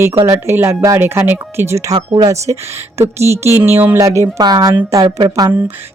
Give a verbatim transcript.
এই কলাটাই লাগবে। আর এখানে কিছু ঠাকুর আছে, তো কি কি নিয়ম লাগে, পান, তারপর পান